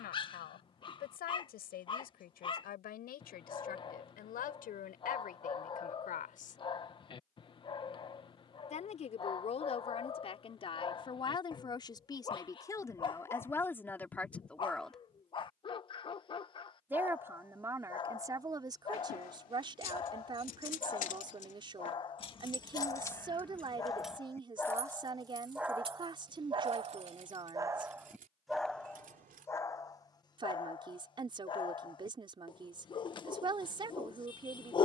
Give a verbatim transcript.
cannot tell, but scientists say these creatures are by nature destructive and love to ruin everything they come across. Then the Gigaboo rolled over on its back and died, for wild and ferocious beasts may be killed in Mo, as well as in other parts of the world. Thereupon, the monarch and several of his courtiers rushed out and found Prince Zingle swimming ashore, and the king was so delighted at seeing his lost son again that he clasped him joyfully in his arms. Five monkeys and sober-looking business monkeys, as well as several who appeared to be